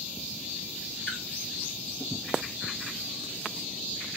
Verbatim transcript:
(no speech)